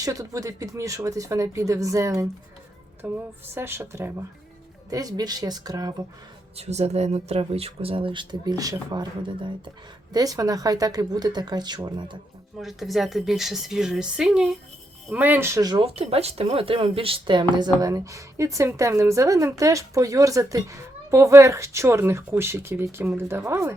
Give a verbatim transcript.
Що тут буде підмішуватись, вона піде в зелень. Тому все, що треба. Десь більш яскраво цю зелену травичку залиште, більше фарбу додайте. Десь вона хай так і буде така чорна. Така. Можете взяти більше свіжої синьої, менше жовтий. Бачите, ми отримаємо більш темний зелений. І цим темним зеленим теж пойорзати поверх чорних кущиків, які ми додавали.